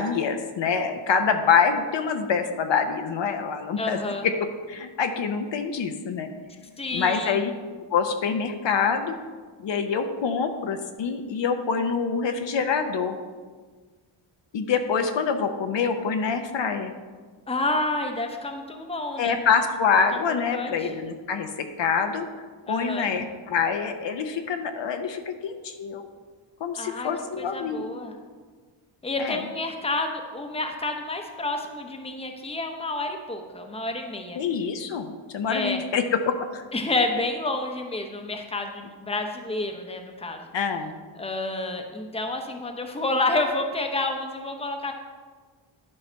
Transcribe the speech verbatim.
padarias, né? Cada bairro tem umas dez padarias, não é? Lá no Brasil. Uhum. Aqui não tem disso, né? Sim. Mas aí vou ao supermercado e aí eu compro assim e eu ponho no refrigerador. E depois, quando eu vou comer, eu ponho na airfryer. Ai, deve ficar muito bom. É, passo água, né, para ele não ficar ressecado, põe uhum. na airfryer, ele fica, ele fica quentinho, como se Ai, fosse coisa bolinho. Boa. E eu é. tenho um mercado, o mercado mais próximo de mim aqui é uma hora e pouca, uma hora e meia. Que isso? Você mora é. no interior? É bem longe mesmo, o mercado brasileiro, né, no caso. Ah. Uh, então, assim, quando eu for lá, eu vou pegar uns e vou colocar